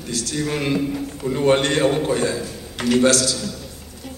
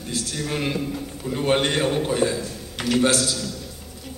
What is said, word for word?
the Stephen Oluwole Awokoya University.